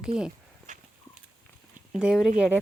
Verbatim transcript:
ಹೋಗಿ ದೇವರಿಗೆ ಎಡೆ